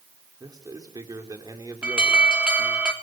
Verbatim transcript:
Vista is bigger than any of the others.